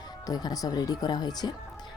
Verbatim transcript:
তো এখানে সব রেডি করা হয়েছে।